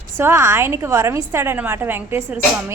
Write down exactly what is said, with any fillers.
So ఆయనకి వరం ఇస్తాడనమాట వెంకటేశ్వర స్వామి.